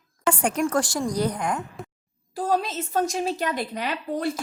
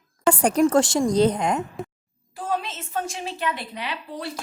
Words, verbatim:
second question ये है, तो हमें इस फंक्शन में क्या देखना है, पोल